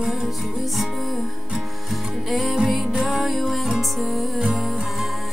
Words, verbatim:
words you whisper, and every door you enter.